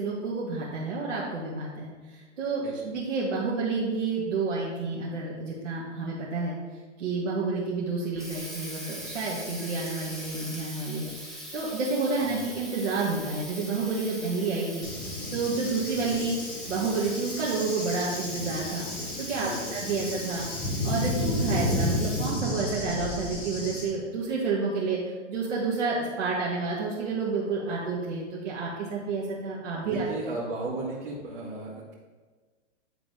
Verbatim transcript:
लोगों को भाता है और आपको भी भाता है। तो यस। देखिए बाहुबली भी दो आई थी अगर जितना हमें पता है कि बाहुबली की भी दो सीरीज़ आई थी और शायद तीसरी आने वाली है या नहीं आने वाली है। तो जैसे होता है ना कि इंतज़ार होता है, जैसे बाहुबली जब पहली आई थी, तो जो दूसरी वाली बाहुबली थी उसका लोगों को बड़ा इंतज़ार था। तो क्या आपके साथ भी ऐसा था? और क्यों था ऐसा? मतलब कौन-सा वो ऐसा डायलॉग था जिसकी वज़ह से दूसरी फ़िल्मों के लिए जो उसका दूसरा पार्ट आने वाला था उसके लिए लोग बिल्कुल आतुर थे। तो क्या आपके साथ भी ऐसा था? आप भी देखिए रात अ, बाहुबली के ब अ,